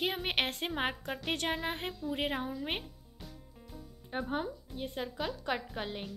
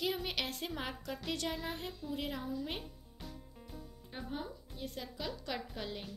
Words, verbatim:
कि हमें ऐसे मार्क करते जाना है पूरे राउंड में। अब हम ये सर्कल कट कर लेंगे।